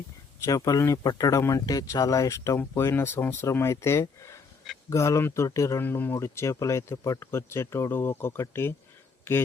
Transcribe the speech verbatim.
చేపల్ని పట్టడం అంటే చాలా ఇష్టం. పోయిన సంవత్సరం అయితే గాలంతోటి రెండు మూడు చేపలైతే పట్టుకొచ్చేటోడు. ఒక్కొక్కటి